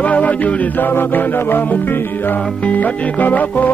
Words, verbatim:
babajuliza abaganda bamufiira kati kabako